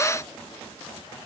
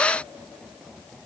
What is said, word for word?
(no speech)